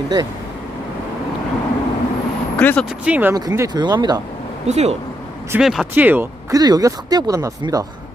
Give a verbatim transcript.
근데 그래서 특징이 뭐냐면 굉장히 조용합니다. 보세요, 주변이 밭이에요. 그래도 여기가 석대보다 낫습니다.